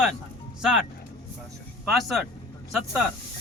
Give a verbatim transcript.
साठ पासष्ट सत्तर